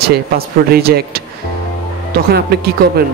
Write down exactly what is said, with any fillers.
Passport reject, তখন আপনি কি করবেন?